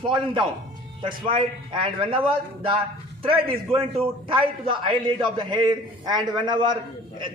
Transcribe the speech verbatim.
falling down. That's why, and whenever the thread is going to tie to the eyelid of the hair, and whenever